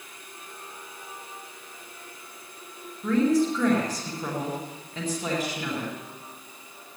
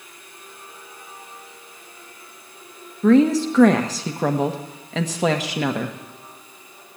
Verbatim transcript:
"Green as grass," he grumbled, and slashed another.